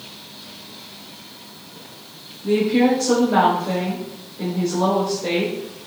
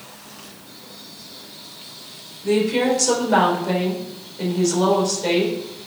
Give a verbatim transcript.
The appearance of the mountain vein in his lowest state